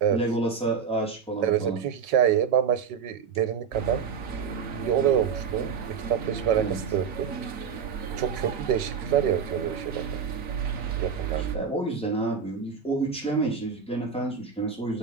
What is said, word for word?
Evet. Legolas'a aşık olan Evet, mesela bütün falan. hikayeye bambaşka bir derinlik katan bir olay olmuştu. Ve kitapla hiçbir alakası da yoktu. Çok köklü değişiklikler yaratıyor böyle şeylerde. Yapımlarda. İşte o yüzden abi o üçleme işte Yüzüklerin Efendisi üçlemesi o yüzden